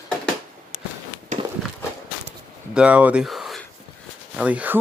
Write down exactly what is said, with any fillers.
Да, от і... Але